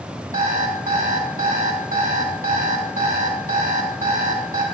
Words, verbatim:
(no speech)